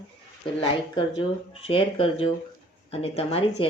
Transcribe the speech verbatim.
તો લાઈક કરજો, શેર કરજો અને તમારી ચેનલ